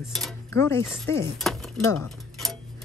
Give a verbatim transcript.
Girl, they stick. Look.